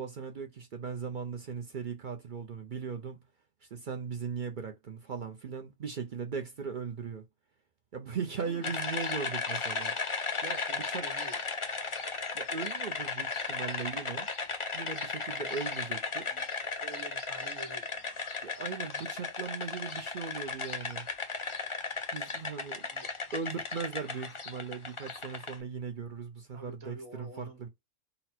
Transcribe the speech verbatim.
Babasına diyor ki işte ben zamanında senin seri katil olduğunu biliyordum. İşte sen bizi niye bıraktın falan filan. Bir şekilde Dexter'ı öldürüyor. Ya bu hikayeyi biz niye gördük mesela? Ya bıçak ya ölmüyordur büyük ihtimalle yine. Yine bir şekilde ölmeyecekti. Öyle bir sahne geliyor. Aynen bıçaklanma gibi bir şey oluyordu yani. Biz hani öldürtmezler büyük ihtimalle. Birkaç sene sonra yine görürüz bu sefer Dexter'ın farklı